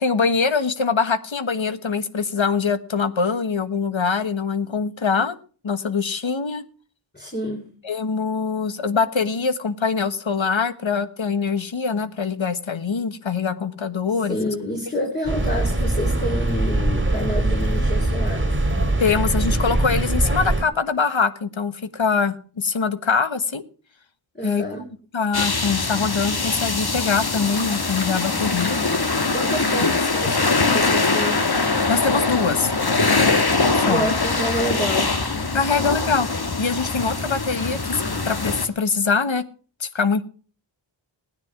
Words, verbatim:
Tem o banheiro, a gente tem uma barraquinha banheiro também, se precisar um dia tomar banho em algum lugar e não encontrar. Nossa duchinha. Sim. Temos as baterias com painel solar para ter a energia, né? Para ligar Starlink, carregar computador, essas Sim, isso que eu ia coisas. perguntar, se vocês têm painel de energia solar. Temos, a gente colocou eles em cima da capa da barraca, então fica em cima do carro, assim. E aí, quando Aham. tá, quando tá rodando, consegue pegar também, né? Carregar a bateria. Quantas portas que vocês, vocês têm? Nós temos duas E só. ela funciona legal. Carrega legal. E a gente tem outra bateria que, se, pra, se precisar, né? Se ficar muito